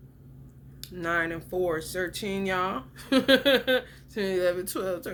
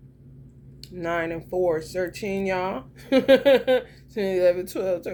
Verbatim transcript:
nine and four is thirteen, y'all. ten, eleven, twelve, thirteen.